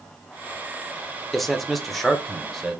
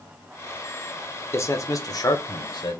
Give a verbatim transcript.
Guess that's Mister Sharp, said